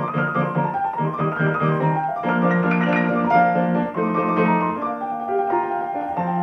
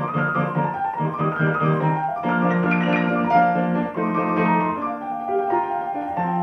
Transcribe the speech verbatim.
(no speech)